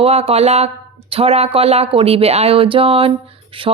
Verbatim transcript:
খোয়া কলা ছড়া কলা করিবে আয়োজন।